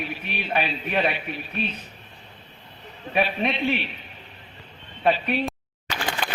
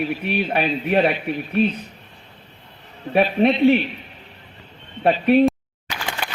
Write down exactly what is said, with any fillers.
activities and their activities, definitely the king